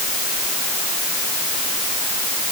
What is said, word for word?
(no speech)